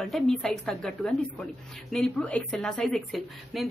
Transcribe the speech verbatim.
అంటే మీ సైజ్ తగ్గట్టుగా తీసుకోండి. నేను ఇప్పుడు ఎక్సెల్, నా సైజ్ ఎక్సెల్. నేను